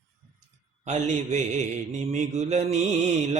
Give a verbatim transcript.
అలివేణి మిగుల నీల